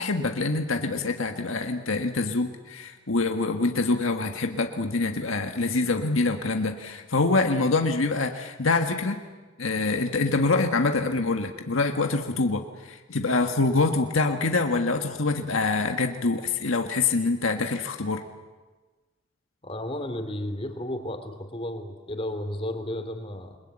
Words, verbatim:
هتحبك، لان انت هتبقى ساعتها هتبقى انت انت الزوج، و... و... وانت زوجها، وهتحبك، والدنيا هتبقى لذيذه وجميله والكلام ده. فهو الموضوع مش بيبقى ده على فكره. آه، انت انت من رايك عامه، قبل ما اقول لك، من رايك وقت الخطوبه تبقى خروجات وبتاع وكده، ولا وقت الخطوبه تبقى جد واسئله وتحس ان انت داخل في اختبار؟ عموما اللي بي- بيخرجوا في وقت الخطوبة وكده وهزار وكده ده ما